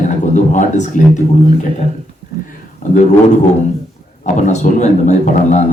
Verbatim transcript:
எனக்கு வந்து ஹார்ட் டிஸ்கில் ஏற்றி கொடுன்னு கேட்டார். அந்த ரோடு ஹோம். அப்போ நான் சொல்லுவேன், இந்த மாதிரி படம்லாம்